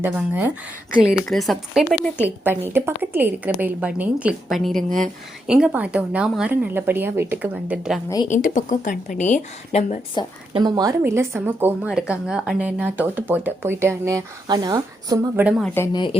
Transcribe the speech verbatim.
இதவங்க கீழே இருக்கிற சப்ஸ்கிரைப் பட்டனை கிளிக் பண்ணிவிட்டு பக்கத்தில் இருக்கிற பெல் பட்டனையும் கிளிக் பண்ணிடுங்க. எங்கே பார்த்தோன்னா மாறன் நல்லபடியாக வீட்டுக்கு வந்துடுறாங்க. இந்த பக்கம் கண் பண்ணி நம்ம ச நம்ம மாறம் இல்லை செம கோவமாக இருக்காங்க. அண்ணன் நான் தோற்று போட்டு போயிட்டேன்னு, ஆனால் சும்மா விட மாட்டேன்னு